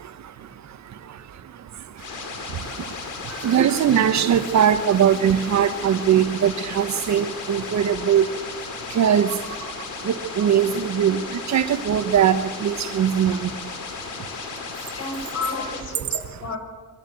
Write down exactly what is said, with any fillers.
There is a national park about an hour away that has seen incredible trails with amazing view. I try to go there at least once a month.